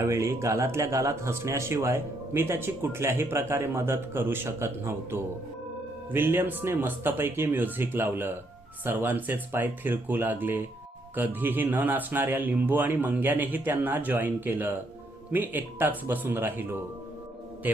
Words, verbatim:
त्यावेळी गालातल्या गालात हसण्याशिवाय मी त्याची कुठल्याही प्रकारे मदत करू शकत नव्हतो. विल्यम्सने मस्तपैकी म्युझिक लावलं. सर्वांचेच पाय थिरकू लागले. कधीही न नाचणाऱ्या लिंबू आणि मंग्यानेही त्यांना जॉईन केलं. मी एकटाच बसून राहिलो.